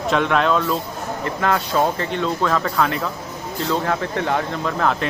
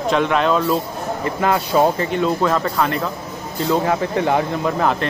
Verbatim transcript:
चल रहा है और लोग इतना शौक है कि लोगों को यहाँ पे खाने का कि लोग यहाँ पे इतने लार्ज नंबर में आते हैं।